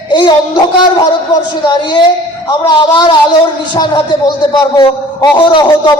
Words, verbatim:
এই অন্ধকার ভারতবর্ষে দাঁড়িয়ে আমরা আবার আলোর নিশান হাতে বলতে পারবো অহরহ